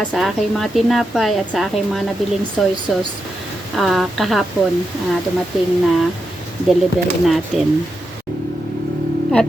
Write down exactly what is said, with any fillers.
Sa aking mga tinapay at sa aking mga nabiling soy sauce uh, kahapon uh, dumating na delivery natin. At